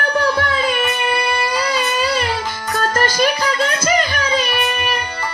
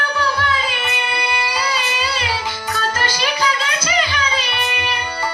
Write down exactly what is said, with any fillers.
কত শেখা গেছে